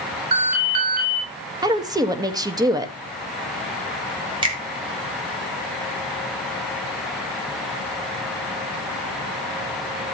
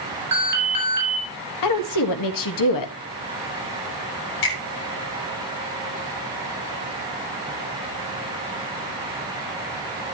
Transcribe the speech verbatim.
I don't see what makes you do it.